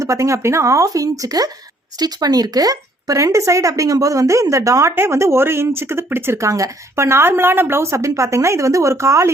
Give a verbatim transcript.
பாத்தீங்க அப்படின்னா ஆஃப் இன்ச்சுக்கு ஸ்டிச் பண்ணிருக்கு. இப்போ ரெண்டு சைடு அப்படிங்கும் போது வந்து இந்த டாட்டே வந்து ஒரு இன்ச்சுக்கு பிடிச்சிருக்காங்க. இப்போ நார்மலான பிளவுஸ் அப்படின்னு பாத்தீங்கன்னா இது வந்து ஒரு கால்